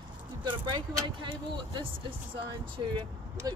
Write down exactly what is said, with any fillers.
You've got a breakaway cable. This is designed to loop